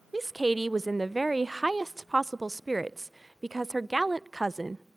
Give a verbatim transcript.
Miss Katie was in the very highest possible spirits because her gallant cousin,